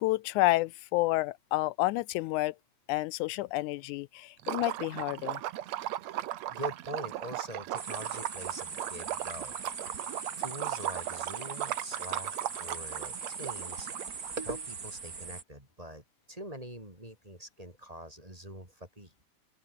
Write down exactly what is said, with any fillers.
who thrive for uh, on a teamwork and social energy, it might be harder. Good point. Also, technology plays a big role. Tools like Zoom, Slack, or Teams help people stay connected, but too many meetings can cause Zoom fatigue.